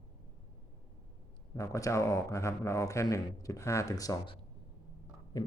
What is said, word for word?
เราก็จะเอาออกนะครับเราเอาแค่ หนึ่งจุดห้า ถึง สอง